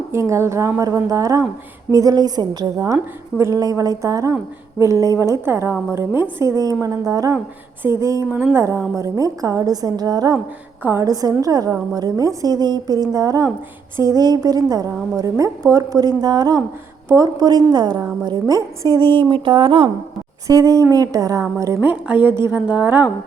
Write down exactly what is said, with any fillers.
எங்கள் ராமர் வந்தாராம், மிதிலை சென்றுதான் வில்லை வளைத்தாராம். வில்லை வளைத்த ராமருமே சீதையை மணந்தாராம். சீதையை மணந்த ராமருமே காடு சென்றாராம். காடு சென்ற ராமருமே சீதையை பிரிந்தாராம். சீதையை பிரிந்த ராமருமே போர் புரிந்தாராம். போர் புரிந்த ராமருமே சீதையை மீட்டாராம். சீதையை மீட்ட ராமருமே அயோத்தி வந்தாராம்.